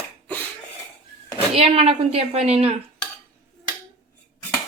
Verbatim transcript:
ಏನು ಮಾಡಕುಂತಿಯಪ್ಪ ನೀನು?